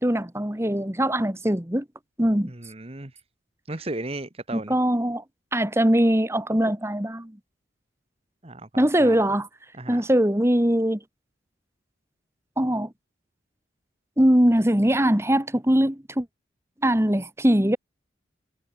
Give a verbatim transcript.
ดูหนังฟังเพลงชอบอ่านหนังสือ อืม อืมหนังสือนี่การ์ตูแล้วนก็อาจจะมีออกกำลังกายบ้าง อ่าออกหนักำลังงสือกายเหรอ อ่าหนัฮะงสือมีออกอืมหนังสือนี่อ่านแทบทุกเรื่องทุกอันเลย ผี